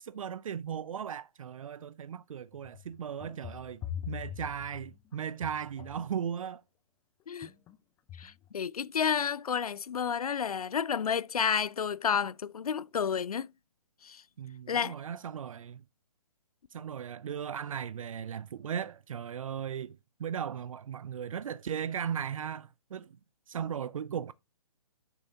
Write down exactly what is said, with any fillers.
Shipper đóng tiền hộ á bạn, trời ơi tôi thấy mắc cười cô là shipper á, trời ơi mê trai mê trai gì đâu á. Thì cái chứ cô làng shipper đó là rất là mê trai, tôi coi mà tôi cũng thấy mắc cười nữa. Ừ, đúng Là rồi á, xong rồi xong rồi à, đưa anh này về làm phụ bếp, trời ơi mới đầu mà mọi mọi người rất là chê cái anh này ha. Tức- xong rồi cuối cùng